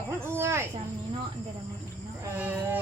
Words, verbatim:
มันอ้วยจำนี้เนาะเดี๋ยวมันเนาะ